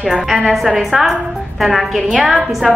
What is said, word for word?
ya. And as a result, dan akhirnya bisa